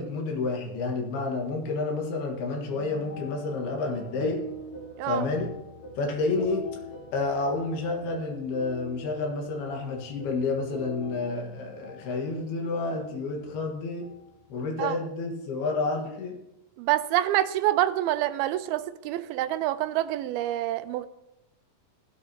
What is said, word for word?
مود الواحد، يعني بمعنى ممكن انا مثلا كمان شويه ممكن مثلا ابقى متضايق فاهماني، فتلاقيني ايه اقوم مشغل مشغل مثلا احمد شيبه اللي هي مثلا خايف دلوقتي واتخضيت وبتعد الصور عندي. بس احمد شيبه برضو ملوش رصيد كبير في الاغاني، هو كان راجل مهتم